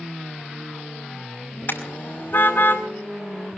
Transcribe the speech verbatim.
(no speech)